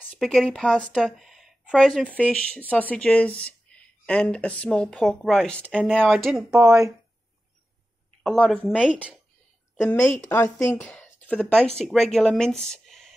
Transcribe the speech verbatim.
spaghetti pasta, frozen fish, sausages, and a small pork roast. And now I didn't buy a lot of meat. The meat, I think, for the basic regular mince